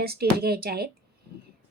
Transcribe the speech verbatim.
Stitch घ्यायचे आहेत.